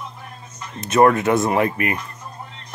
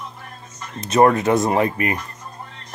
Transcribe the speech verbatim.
George doesn't like me.